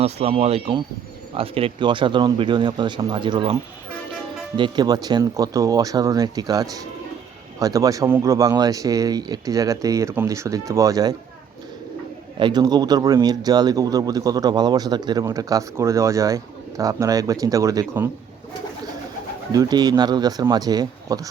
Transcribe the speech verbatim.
আসসালামু আলাইকুম। আজকের একটি অসাধারণ ভিডিও নিয়ে আপনাদের সামনে হাজির হলাম। দেখতে পাচ্ছেন কত অসাধারণ একটি কাজ। হয়তোবা সমগ্র বাংলাদেশে একটি জায়গাতেই এরকম দৃশ্য দেখতে পাওয়া যায়। একজন কবুতর প্রেমীর জালি কবুতর প্রতি কতটা ভালোবাসা থাকলে এরকম একটা কাজ করে দেওয়া যায় তা আপনারা একবার চিন্তা করে দেখুন। দুইটি নারকেল গাছের মাঝে কত